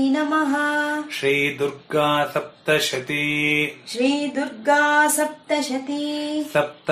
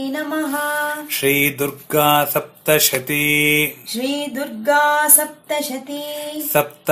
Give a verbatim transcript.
नमः। श्री दुर्गा सप्तशती श्री दुर्गा सप्तशती सप्त